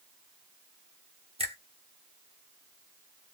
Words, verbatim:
(no speech)